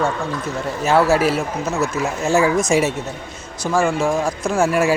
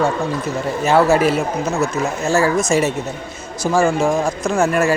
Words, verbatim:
ಹಾಕೊಂಡು ನಿಂತಿದ್ದಾರೆ. ಯಾವ ಗಾಡಿ ಎಲ್ಲಿ ಹೋಗ್ತಂತ ಗೊತ್ತಿಲ್ಲ. ಎಲ್ಲ ಗಾಡಿಗೂ ಸೈಡ್ ಹಾಕಿದ್ದಾರೆ. ಸುಮಾರು ಒಂದು ಹತ್ತರಿಂದ ಹನ್ನೆರಡು ಗಾಡಿ